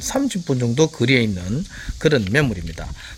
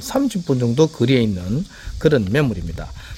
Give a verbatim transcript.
삼십 분 정도 거리에 있는 그런 매물입니다.